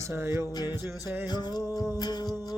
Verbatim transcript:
사용해주세요.